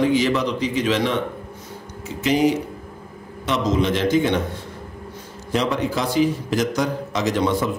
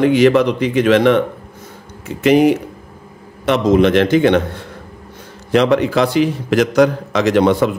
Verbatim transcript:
ये बात होती है कि जो है ना कि कहीं आप भूल ना जाएं, ठीक है ना। यहाँ पर इक्यासी पचहत्तर आगे जमा सब